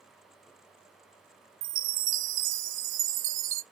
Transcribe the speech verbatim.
(no speech)